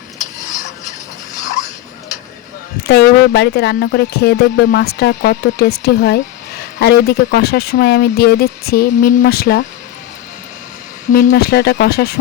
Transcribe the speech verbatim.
তাই এইভাবে বাড়িতে রান্না করে খেয়ে দেখবে মাছটা কত টেস্টি হয়। আর এদিকে কষার সময় আমি দিয়ে দিচ্ছি মিট মশলা। মিট মশলাটা কষার